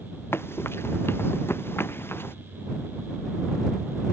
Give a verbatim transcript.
(no speech)